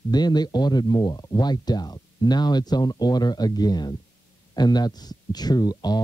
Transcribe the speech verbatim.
Then they ordered more, wiped out. Now it's on order again. And that's true all